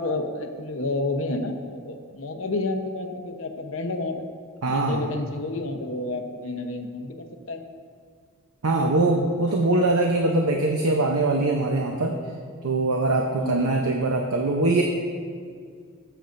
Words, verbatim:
Actually वो भी है ना, तो मौका भी है आपके पास में, क्योंकि आपका फ्रेंड है वहाँ पे, कहीं से हाँ वैकेंसी होगी वहाँ पे, वो आपको कहीं ना कहीं इन्फॉर्म भी कर सकता है। हाँ, वो वो तो बोल रहा था कि मतलब वैकेंसी अब आने वाली है हमारे यहाँ पर, तो अगर आपको करना है तो एक बार आप कर लो, वही